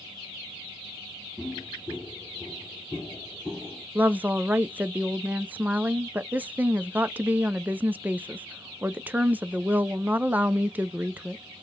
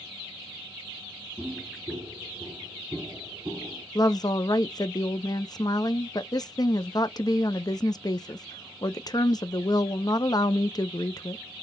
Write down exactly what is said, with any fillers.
"Love's all right," said the old man, smiling, "but this thing has got to be on a business basis, or the terms of the will will not allow me to agree to it.